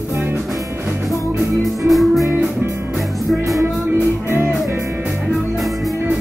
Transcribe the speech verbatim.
(no speech)